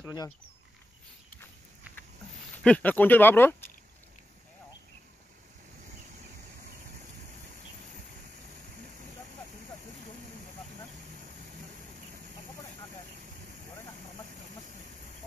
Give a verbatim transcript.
Bro-nya. Hih, ada kuncil apa, bro?